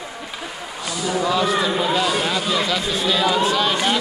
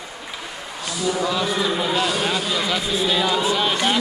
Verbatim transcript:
From the cross to Quebec. Matthews has to stay on side.